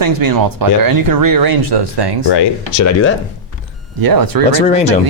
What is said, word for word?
things being multiplied yep. there, and you can rearrange those things. Right. Should I do that? Yeah, let's rearrange. Let's rearrange them.